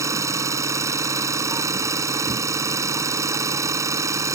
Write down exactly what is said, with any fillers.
(no speech)